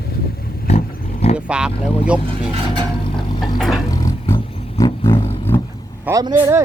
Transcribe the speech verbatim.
เดี๋ยวฝากแล้วก็ยกนี่ถอยมานี่เลย